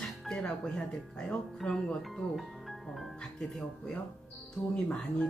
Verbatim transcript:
잣대라고 해야 될까요? 그런 것도 어, 갖게 되었고요. 도움이 많이